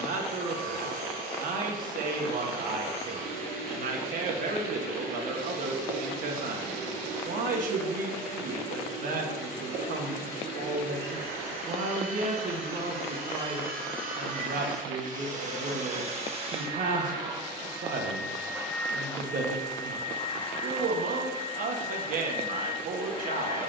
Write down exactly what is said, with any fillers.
Master of fact, I say what I think, and I care very little whether others think as I do. Why should we fear that you come to falling, while yet in healthy life and grappling with the world, you pass to silence and to better things? You mock us again, my poor child.